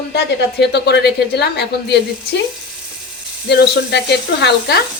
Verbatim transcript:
রসুনটা যেটা থেতো করে রেখেছিলাম এখন দিয়ে দিচ্ছি, যে রসুনটাকে একটু হালকা